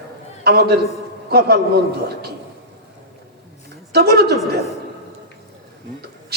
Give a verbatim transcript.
আমাদের কপাল মন্দ আর কি, তো মনোযোগ দেন।